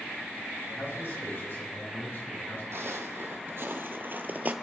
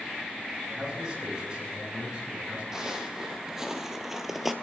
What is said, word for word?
The healthiest spaces are more neutral and healthy.